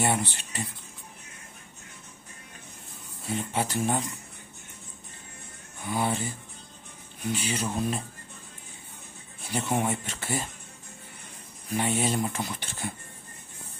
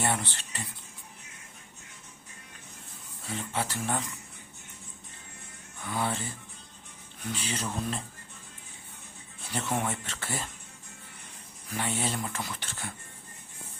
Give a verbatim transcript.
ஆரம்பிச்சுட்டேன். அதில் பார்த்தீங்கன்னா ஆறு ஜீரோ ஒன்று இதுக்கும் வாய்ப்பு இருக்குது. நான் ஏழு மட்டும் கொடுத்துருக்கேன்.